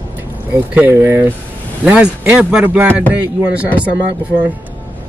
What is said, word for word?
Okay, man. Last everybody blind date. You want to shout something out before?